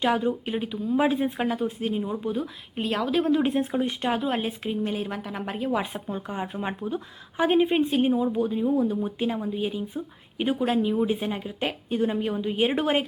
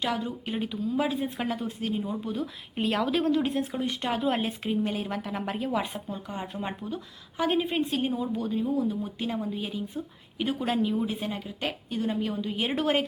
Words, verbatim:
ಇಷ್ಟ ಆದರೂ ಇದರಲ್ಲಿ ತುಂಬ ಡಿಸೈನ್ಸ್ಗಳನ್ನ ತೋರಿಸಿದ್ದೀನಿ, ನೋಡ್ಬೋದು. ಇಲ್ಲಿ ಯಾವುದೇ ಒಂದು ಡಿಸೈನ್ಸ್ಗಳು ಇಷ್ಟ ಆದರೂ ಅಲ್ಲೇ ಸ್ಕ್ರೀನ್ ಮೇಲೆ ಇರುವಂಥ ನಂಬರ್ಗೆ ವಾಟ್ಸಪ್ ಮೂಲಕ ಆರ್ಡರ್ ಮಾಡ್ಬೋದು. ಹಾಗೆಯೇ ಫ್ರೆಂಡ್ಸ್ ಇಲ್ಲಿ ನೋಡ್ಬೋದು ನೀವು ಒಂದು ಮುತ್ತಿನ ಒಂದು ಇಯರಿಂಗ್ಸು, ಇದು ಕೂಡ ನ್ಯೂ ಡಿಸೈನ್ ಆಗಿರುತ್ತೆ. ಇದು ನಮಗೆ ಒಂದು ಎರಡೂವರೆ